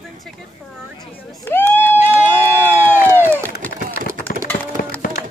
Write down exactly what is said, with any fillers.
Ticket for our T O C.